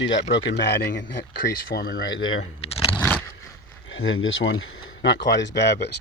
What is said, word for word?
See that broken matting and that crease forming right there. Mm-hmm. And then this one, not quite as bad, but